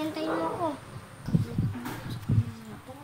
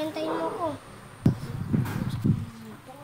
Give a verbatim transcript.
Antayin mo ako.